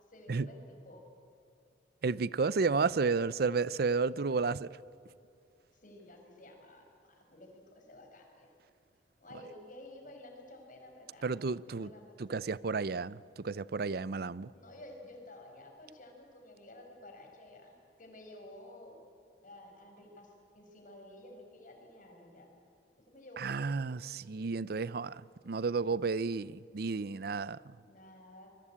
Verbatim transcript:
El picó se llamaba Cebedor, Cerve- Cebedor Turbo Láser. Sí, así se llama. Ah, culo pico ese bacán era. Ay, Vaya. seguí ahí bailando champeta, pues Pero estaba tú, con el tú, tú qué hacías por allá, tú qué hacías por allá en Malambo. No, yo, yo estaba ya parchando con mi amiga la cucaracha, ya, que me llevó a- a arri- a- encima de ella, creo que ya tiene años ya. Eso me llevó ella. Ah, sí, entonces joda, no te tocó pedir Didi ni nada. Nada.